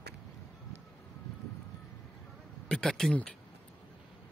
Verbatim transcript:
بيتا كينج.